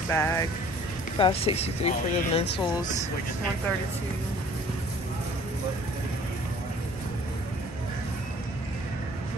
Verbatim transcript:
bag. five sixty-three for the lentils. one thirty-two.